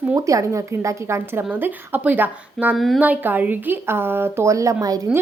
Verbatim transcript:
സ്മൂത്തിയാണ് നിങ്ങൾക്ക് ഉണ്ടാക്കി കാണിച്ചു തരുന്നത്. അപ്പോൾ ഇതാ നന്നായി കഴുകി തോലെല്ലാം മരിഞ്ഞ്